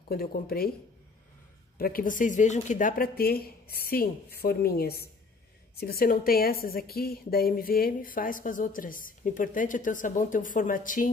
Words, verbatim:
quando eu comprei, para que vocês vejam que dá para ter, sim, forminhas. Se você não tem essas aqui da M V M, faz com as outras. O importante é ter o sabão ter um formatinho.